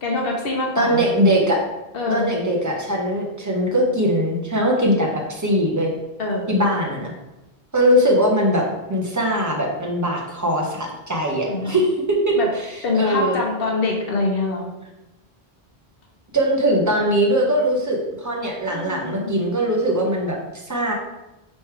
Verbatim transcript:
แกชอบเป๊ปซี่มากกว่าตอนเด็กๆอ่ะเออตอนเด็กๆอ่ะฉันฉันก็กินฉันก็กินแต่เป๊ปซี่เลยเออที่บ้านอะนะก็รู้สึกว่ามันแบบมันซ่าแบบมันบาดคอสะใจอ่ะแบบเป็นเอภาพอจำตอนเด็กอะไรเงี้ยเหรอจนถึงตอนนี้ด้วยก็รู้สึกพอเนี่ยหลังๆมากินก็รู้สึกว่ามันแบบซ่า